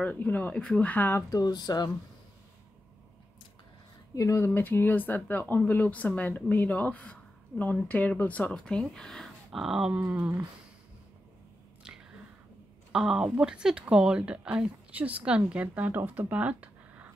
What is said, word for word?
you know, if you have those um, you know, the materials that the envelopes are made, made of, non-tearable sort of thing. Um, uh, what is it called? I just can't get that off the bat.